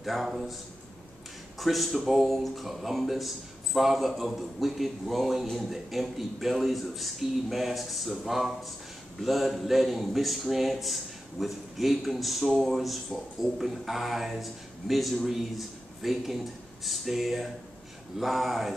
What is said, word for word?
Dallas, Cristobal Columbus, father of the wicked, growing in the empty bellies of ski-masked savants, blood-letting miscreants with gaping sores for open eyes, miseries, vacant stare, lies